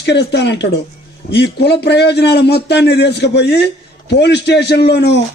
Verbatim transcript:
పరిష్కరిస్తానంటాడు. ఈ కుల ప్రయోజనాల మొత్తాన్ని తీసుకుపోయి పోలీస్ స్టేషన్లోనూ